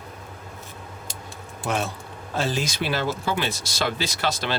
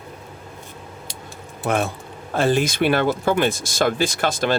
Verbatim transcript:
Well, at least we know what the problem is. So this customer